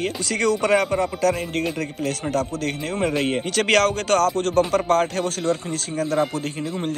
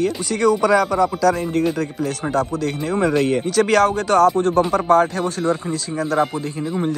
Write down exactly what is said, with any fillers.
उसी के ऊपर यहाँ पर आपको टर्न इंडिकेटर की प्लेसमेंट आपको देखने को मिल रही है। नीचे भी आओगे तो आपको जो बम्पर पार्ट है वो सिल्वर फिनिशिंग के अंदर आपको देखने को मिल